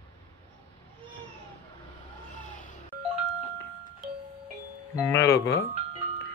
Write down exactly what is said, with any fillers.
Merhaba.